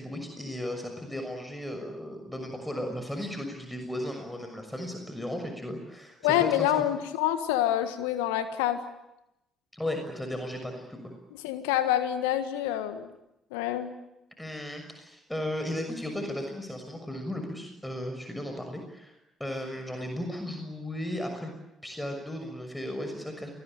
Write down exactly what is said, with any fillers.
bruit et heu, ça peut déranger, heu, bah, même parfois la la famille, tu vois? Tu dis les voisins, mais en vrai même la famille, ça peut déranger, tu vois? Ça peut Ouais, mais être là, en influent l'occurrence, heu, je jouais dans la cave. ouais, donc ça dérangeait pas non plus, quoi. C'est une cave aménagée, heu, ouais. Mmh, heu, et bah, écoute, figure-toi que la batterie, moi, c'est l'instrument que je joue le plus, heu, tu fais bien d'en parler. Hem, j'en ai beaucoup joué après le piano, donc j'en ai fait, ouais, c'est ça, quatre